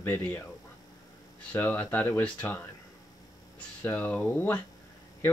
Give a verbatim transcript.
video. So I thought it was time. So